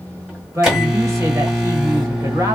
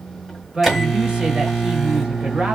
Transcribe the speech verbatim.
But you do say that he who is a good rabbi